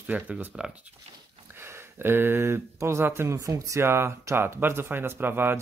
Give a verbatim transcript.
jak tego sprawdzić. Poza tym funkcja czat, bardzo fajna sprawa.